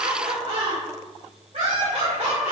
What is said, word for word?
(no speech)